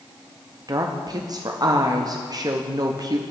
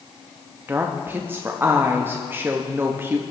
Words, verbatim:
Dark pits for eyes showed no pupils.